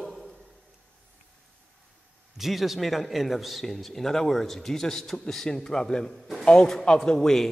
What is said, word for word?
Jesus made an end of sins. In other words, Jesus took the sin problem out of the way